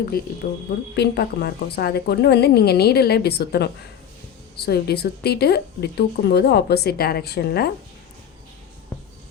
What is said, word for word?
இப்படி இப்போ ஒரு பின்பக்கமாக இருக்கும். ஸோ அதை கொண்டு வந்து நீங்கள் நீடில் இப்படி சுற்றணும். ஸோ இப்படி சுற்றிட்டு இப்படி தூக்கும்போது ஆப்போசிட் டைரெக்ஷனில்